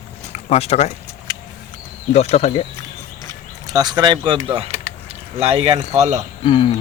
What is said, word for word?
পাঁচ টাকায় দশটা থাকে। সাবস্ক্রাইব করে দাও, লাইক অ্যান্ড ফলো।